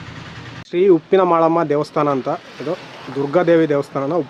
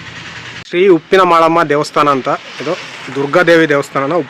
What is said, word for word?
ಶ್ರೀ ಉಪ್ಪಿನ ಮಾಳಮ್ಮ ದೇವಸ್ಥಾನ ಅಂತ, ಇದು ದುರ್ಗಾದೇವಿ ದೇವಸ್ಥಾನ.